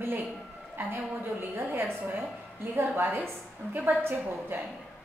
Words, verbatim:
मिलेगी, यानी वो जो लीगल हेयर्स है, लीगल वारिस, उनके बच्चे हो जाएंगे।